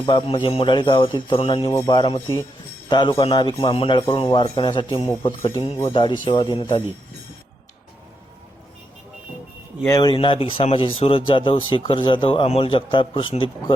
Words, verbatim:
बाब म्हणजे मुडाळी गावातील तरुणांनी व बारामती तालुका नाभिक महामंडळाकडून वारकऱ्यांसाठी मोफत कटिंग व दाढी सेवा देण्यात आली। यावेळी नाभिक समाजाचे सूरज जाधव, शेखर जाधव, अमोल जगताप, कृष्णदीप